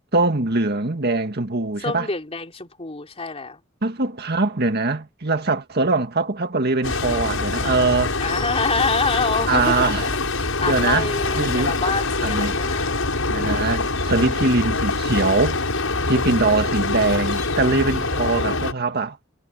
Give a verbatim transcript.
ส้มเหลืองแดงชมพูใช่ปะส้มเหลืองแดงชมพูใช่แล้วพัฟเฟิลพัฟเดี๋ยวนะเราสับสนระหว่างพัฟเฟิลพัฟกับเลเวนคอร์เดี๋ยวนะเอออ้าวอ่าเดี๋ยวนะอ่านไล่ทีนี้ละบ้านสิอันนี้เดี๋ยวนะสลิดที่รินสีเขียวกริฟฟินดอร์สีแดงแต่เลเวนคอร์กับพัฟเฟิลพัฟอะ